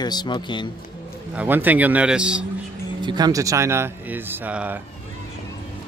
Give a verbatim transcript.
Here smoking. Uh, one thing you'll notice if you come to China is uh,